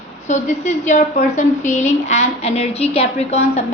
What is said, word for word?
So this is your person feeling and energy, Capricorn.